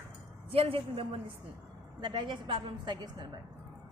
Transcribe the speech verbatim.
జీర్ణశక్తిని పెంపొందిస్తుంది. Digestion problems తగ్గిస్తుంది అన్నమాట.